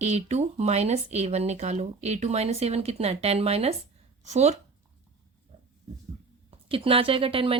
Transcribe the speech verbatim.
A to minus A one निकालो। ए to minus A one कितना है, टेन माइनस फोर, कितना आ जाएगा टेन माइनस